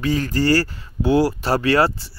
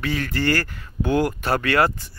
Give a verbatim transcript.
bildiği bu tabiat